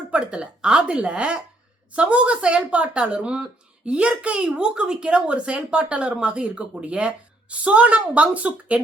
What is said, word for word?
உட்படுத்தல. அதுல சமூக செயல்பாட்டாளரும் இயற்கையை ஊக்குவிக்கிற ஒரு செயல்பாட்டாளருமாக இருக்கக்கூடிய சோனம் பங்சுக்